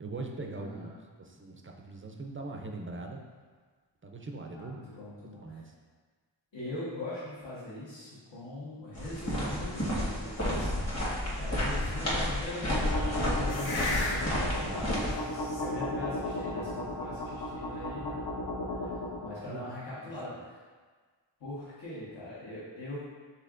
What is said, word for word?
Eu gosto de pegar uns, uns capítulos antes pra me dar uma relembrada, pra continuar, depois eu tudo mais. Eu gosto de fazer isso com... Mas para dar uma recapitulada. Por quê, cara? Eu, eu